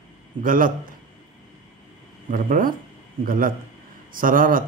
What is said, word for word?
गलत, गड़बड़, गलत। शरारत,